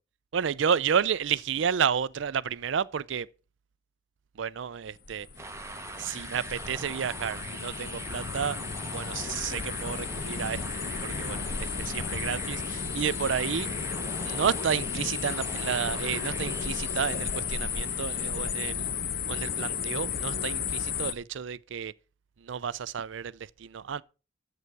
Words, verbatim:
Bueno, yo, yo le- elegiría la otra, la primera, porque, bueno, este, si me apetece viajar y no tengo plata, bueno, sé que puedo recurrir a esto, porque, bueno, es, es siempre gratis. Y de por ahí no está implícita en la, en la- eh, no está implícita en el cuestionamiento eh, o en el, o en el planteo, no está implícito el hecho de que no vas a saber el destino. Ah,